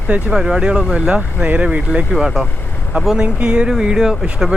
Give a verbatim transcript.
പ്രത്യേകിച്ച് പരിപാടികളൊന്നുമില്ല, നേരെ വീട്ടിലേക്ക് പോകാം കേട്ടോ. അപ്പോൾ നിങ്ങൾക്ക് ഈ ഒരു വീഡിയോ ഇഷ്ടപ്പെട്ടു